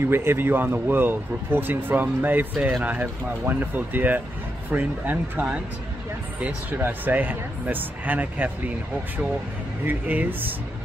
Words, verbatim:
Wherever you are in the world, reporting from Mayfair, and I have my wonderful dear friend and client, yes, guest should I say, yes, Miss Hannah Kathleen Hawkshaw, who is